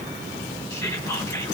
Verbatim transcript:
Shit, okay.